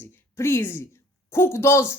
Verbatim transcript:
Please cook those